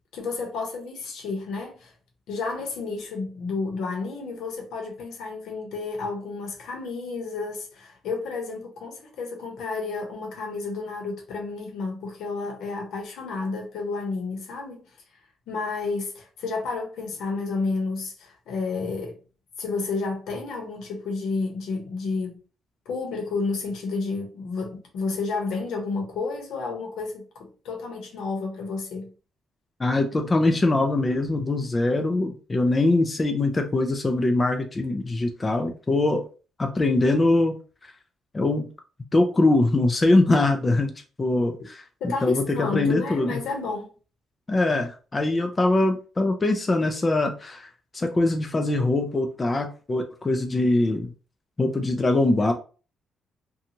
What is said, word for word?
que você possa vestir, né? Já nesse nicho do, do anime, você pode pensar em vender algumas camisas. Eu, por exemplo, com certeza compraria uma camisa do Naruto para minha irmã, porque ela é apaixonada pelo anime, sabe? Mas você já parou para pensar mais ou menos é, se você já tem algum tipo de, de, de público no sentido de vo- você já vende alguma coisa ou é alguma coisa co- totalmente nova para você? Ah, é totalmente nova mesmo, do zero. Eu nem sei muita coisa sobre marketing digital. Estou aprendendo, eu tô cru, não sei nada. Tipo, Você tá então eu vou ter que arriscando, aprender né? Mas tudo. é bom. É, aí eu tava, tava pensando essa, essa coisa de fazer roupa, otaku, coisa de roupa de Dragon Ball.